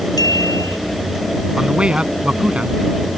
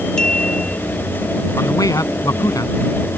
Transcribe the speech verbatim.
On the way up, Laputa